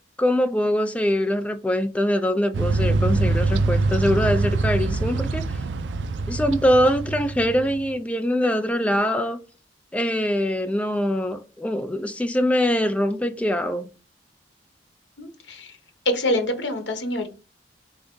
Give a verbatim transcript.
¿Cómo puedo conseguir los repuestos? ¿De dónde puedo seguir- conseguir los repuestos? Seguro debe ser carísimo porque son todos extranjeros y vienen de otro lado. Eh, no, uh, si se me rompe, ¿qué hago? Excelente pregunta, señor.